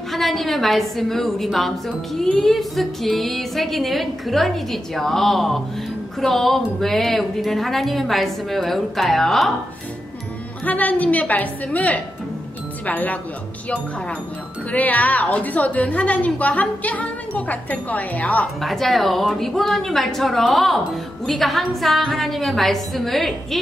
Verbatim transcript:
하나님의 말씀을 우리 마음속 깊숙이 새기는 그런 일이죠. 그럼 왜 우리는 하나님의 말씀을 외울까요? 음, 하나님의 말씀을 잊지 말라고요. 기억하라고요. 그래야 어디서든 하나님과 함께 하는 것 같을 거예요. 맞아요. 리본 언니 말처럼 우리가 항상 하나님의 말씀을